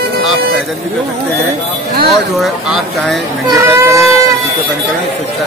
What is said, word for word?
आप पैदल भी कर सकते हैं और जो है आप चाहें नंगे पैर करें, जूते पहन करें,